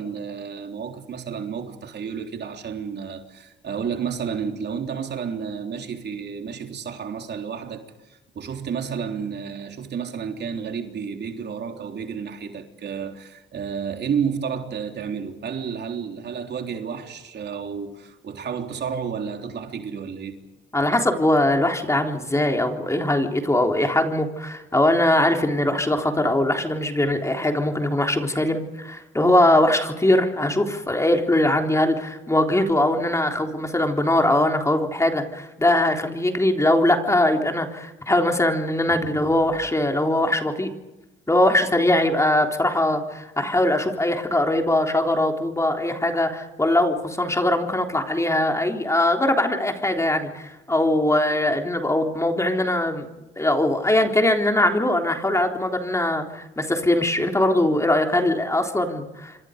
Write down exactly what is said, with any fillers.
آه، مواقف مثلا موقف تخيلي كده عشان آه، اقول لك مثلا انت لو انت مثلا آه، ماشي في ماشي في الصحراء مثلا لوحدك، وشفت مثلا آه، شفت مثلا كان غريب بي- بيجري وراك او بيجري ناحيتك، آه، آه، ايه المفترض ت- تعمله؟ هل هل هل هتواجه الوحش آه، و- وتحاول تصارعه، ولا هتطلع تجري، ولا ايه؟ على حسب هو الوحش ده عامل ازاي او ايه هيئته او ايه حجمه. او انا عارف ان الوحش ده خطر او الوحش ده مش بيعمل اي حاجه، ممكن يكون وحش مسالم. لو هو وحش خطير هشوف ايه الحلول اللي عندي، هل مواجهته او ان انا اخوفه مثلا بنار او انا اخوفه بحاجه ده هيخليه يجري. لو لا يبقى انا احاول مثلا ان انا اجري. لو هو وحش لو هو وحش بطيء لو هو وحش سريع يبقى بصراحة أحاول أشوف أي حاجة قريبة، شجرة طوبة أي حاجة، ولا خصوصا شجرة ممكن أطلع عليها، أي أجرب أعمل أي حاجة يعني. او آه، ان او موضوع ان انا او ايا كان يعني ان انا اعمله، انا هحاول على قد ما اقدر ان انا ما استسلمش. انت برضو ايه رايك؟ هل اصلا